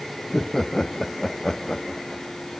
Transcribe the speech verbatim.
(no speech)